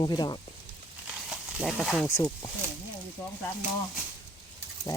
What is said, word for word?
พี่น้องได้ปลาทงสุกได้